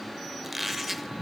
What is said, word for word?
(no speech)